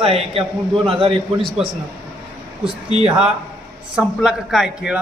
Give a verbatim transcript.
आहे की आपण दोन हजार एकोणीस पासून कुस्ती हा संपला का काय खेळ